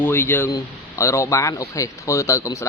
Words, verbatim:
Ui dương ở rô bán ok thôi từ cũng